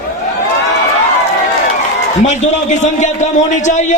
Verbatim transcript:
मजदूरों की संख्या कम होनी चाहिए।